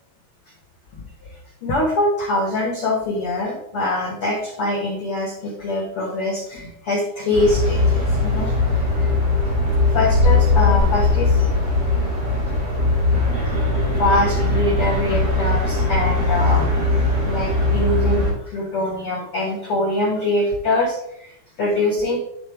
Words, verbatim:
Not for thousands of years. Uh, that's why India's nuclear progress has three stages. You know, first is uh, first is fast breeder reactors and uh, like using plutonium and thorium reactors, producing